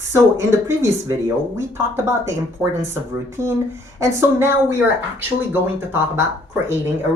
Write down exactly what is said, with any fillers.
So in the previous video, we talked about the importance of routine, and so now we are actually going to talk about creating a